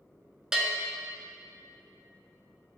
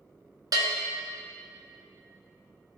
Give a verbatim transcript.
(no speech)